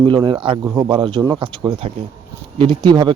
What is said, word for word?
মিলনের আগ্রহ বাড়ার জন্য কাজ করে থাকে। এটি কিভাবে